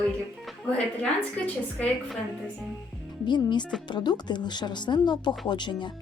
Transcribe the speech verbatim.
виріб – вегетаріанський чизкейк фентезі. Він містить продукти лише рослинного походження